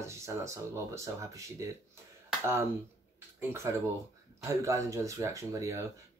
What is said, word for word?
She sang that song as well, but so happy she did. Um, incredible. I hope you guys enjoyed this reaction video.